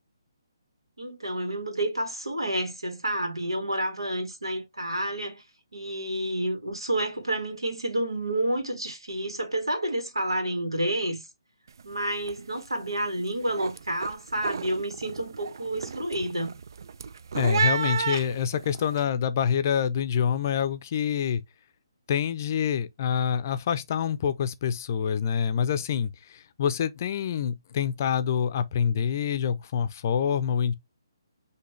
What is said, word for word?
Então, eu me mudei pra Suécia, sabe. Eu morava antes na Itália, e o sueco pra mim tem sido muito difícil, apesar deles falarem inglês, mas não saber a língua local, sabe, eu me sinto um pouco excluída. É, realmente, essa questão da da barreira do idioma é algo que tende a afastar um pouco as pessoas, né. Mas, assim, você tem tentado aprender de alguma forma o